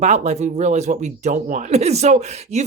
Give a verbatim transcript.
about life, we realize what we don't want. So you've